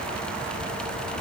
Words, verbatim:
(no speech)